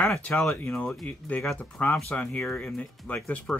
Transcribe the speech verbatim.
kind of tell it, you know, they got the prompts on here, and the, like this person